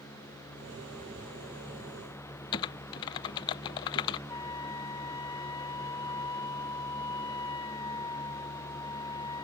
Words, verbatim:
(no speech)